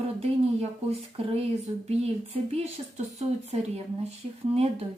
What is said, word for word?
родині якусь кризу, біль. Це більше стосується ревнощів, недовіри.